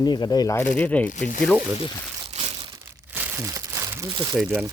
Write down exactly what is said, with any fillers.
นี่ก็ได้หลายเลยดิเป็นกิโลเลยดินี่จะใส่เดือน